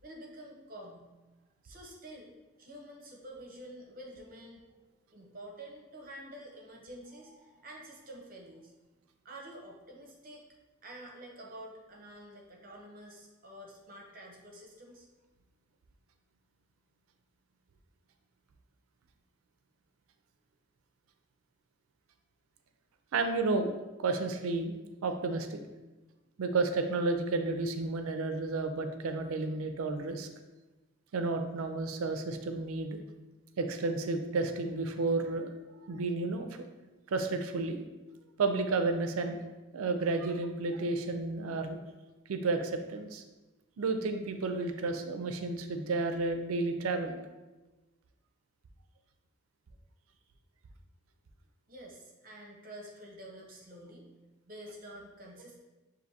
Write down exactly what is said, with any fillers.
will become common. So, still, human supervision will remain important to handle emergencies and system failures. Are you optimistic uh, like about uh, like autonomous or smart transport systems? I'm, you know, cautiously optimistic because technology can reduce human errors uh, but cannot eliminate all risk. You know, autonomous uh, system need extensive testing before being, you know, f- trusted fully. Public awareness and uh, gradual implementation are key to acceptance. Do you think people will trust machines with their uh, daily travel? Yes, and trust will develop slowly based on consist